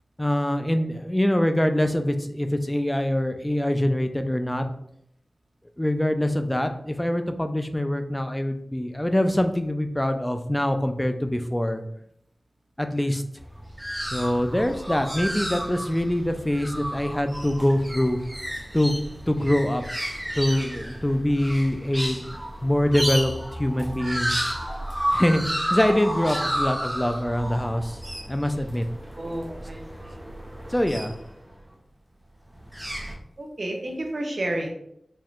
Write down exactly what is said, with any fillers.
Uh, and you know, regardless of it's if it's A I or A I generated or not, regardless of that, if I were to publish my work now, I would be I would have something to be proud of now compared to before, at least. So there's that. Maybe that was really the phase that I had to go through to to grow up, to to be a more developed human being. Because I didn't grow up with a lot of love around the house, I must admit. Oh, So yeah. okay. Thank you for sharing.